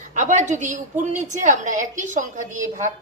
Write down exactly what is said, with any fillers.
আবার যদি উপর নিচে আমরা একই সংখ্যা দিয়ে ভাগ